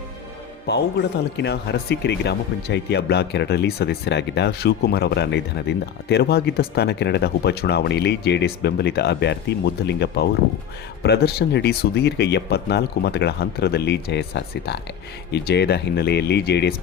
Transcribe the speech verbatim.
ಪಾವಗಡ ತಾಲೂಕಿನ ಹರಸೀಕೆರೆ ಗ್ರಾಮ ಪಂಚಾಯಿತಿಯ ಬ್ಲಾಕ್ ಎರಡರಲ್ಲಿ ಸದಸ್ಯರಾಗಿದ್ದ ಶಿವಕುಮಾರ್ ಅವರ ನಿಧನದಿಂದ ತೆರವಾಗಿದ್ದ ಸ್ಥಾನಕ್ಕೆ ನಡೆದ ಉಪಚುನಾವಣೆಯಲ್ಲಿ ಜೆಡಿಎಸ್ ಬೆಂಬಲಿತ ಅಭ್ಯರ್ಥಿ ಮುದ್ದಲಿಂಗಪ್ಪ ಅವರು ಪ್ರದರ್ಶನ ನೀಡಿ ಸುದೀರ್ಘ ಎಪ್ಪತ್ನಾಲ್ಕು ಮತಗಳ ಅಂತರದಲ್ಲಿ ಜಯ ಸಾಧಿಸಿದ್ದಾರೆ. ಈ ಜಯದ ಹಿನ್ನೆಲೆಯಲ್ಲಿ ಜೆಡಿಎಸ್